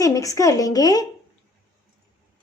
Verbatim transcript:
Mix कर लेंगे।